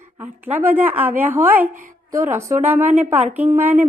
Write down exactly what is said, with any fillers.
આટલા બધા આવ્યા હોય તો રસોડામાં ને પાર્કિંગમાં ને